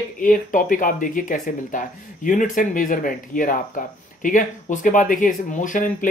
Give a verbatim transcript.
एक टॉपिक आप देखिए कैसे मिलता है, यूनिट्स एंड मेजरमेंट, ये रहा आपका, ठीक है। उसके बाद देखिए मोशन इन प्लेन